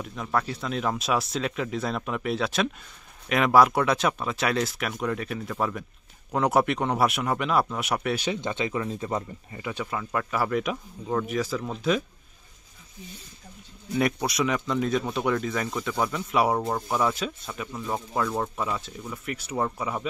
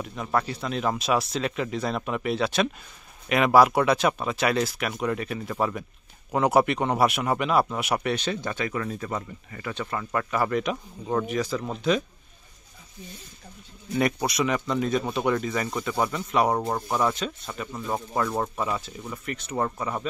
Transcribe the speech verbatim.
Original Pakistani রামশা selected design আপনারা পেয়ে যাচ্ছেন। এখানে বারকোড আছে, আপনারা চাইলে স্ক্যান করে দেখে নিতে পারবেন। কোনো কপি কোনো ভার্সন হবে না, আপনারা শপে এসে যাচাই করে নিতে পারবেন। এটা হচ্ছে ফ্রন্ট পার্টটা হবে এটা গর্জিয়াসের মধ্যে। নেক পোর্শনে আপনার নিজের মতো করে ডিজাইন করতে পারবেন, ফ্লাওয়ার ওয়ার্ক করা আছে, সাথে আপনার লক পার্ল ওয়ার্ক করা আছে, এগুলো ফিক্সড ওয়ার্ক করা হবে।